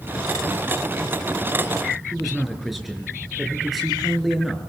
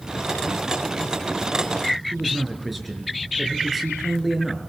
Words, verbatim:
He was not a Christian, but he could see plainly enough